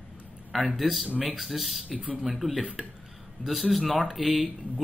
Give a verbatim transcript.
and this makes this equipment to lift. This is not a good